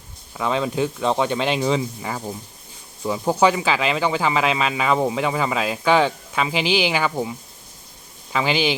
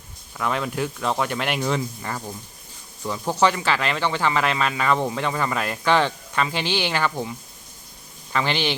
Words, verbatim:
เราไม่บันทึกเราก็จะไม่ได้เงินนะครับผมส่วนพวกข้อจำกัดอะไรไม่ต้องไปทำอะไรมันนะครับผมไม่ต้องไปทำอะไรก็ทำแค่นี้เองนะครับผมทำแค่นี้เอง